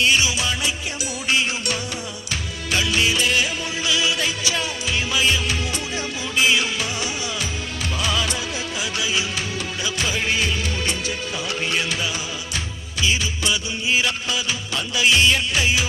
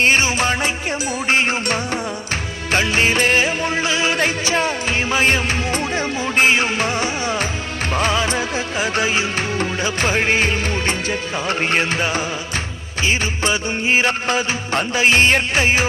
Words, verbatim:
இருமணைக்க முடியுமா? கண்ணிலே முள்ளு தைச்சா இமயம் மூட முடியுமா? பாரத கதையும் கூட பழியில் முடிஞ்ச காவியந்தா. இருப்பதும் இறப்பதும் அந்த இயற்கையோ